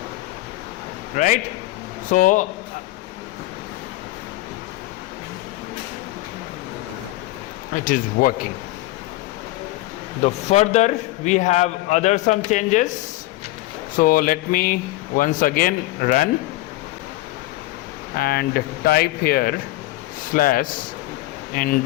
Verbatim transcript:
right? So it is working. The further we have other some changes. So let me once again run and type here slash and